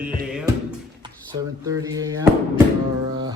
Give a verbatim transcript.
A M seven thirty a m We are uh,